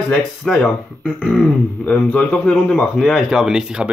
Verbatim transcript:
Das letzte, naja. ähm, soll ich doch eine Runde machen? Ja, ich glaube nicht. Ich habe